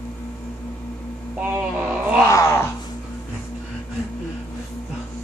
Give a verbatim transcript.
Oh.